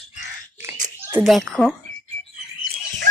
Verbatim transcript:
তো দেখো